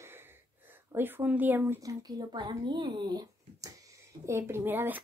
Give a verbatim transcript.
Hoy fue un día muy tranquilo para mí. Eh, eh, primera vez